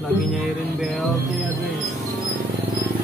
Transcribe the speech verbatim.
lagi nyairin B L T ya guys.